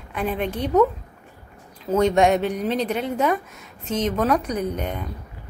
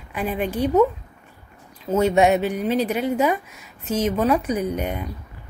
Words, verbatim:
انا بجيبه وبالميني دريل ده في بنط لل